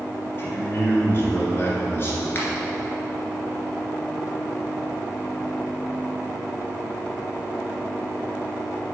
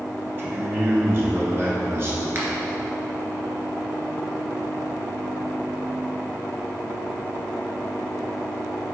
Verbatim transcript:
Use the madness.